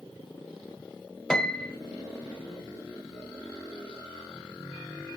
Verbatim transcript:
(no speech)